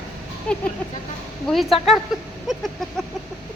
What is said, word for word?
buhi cakar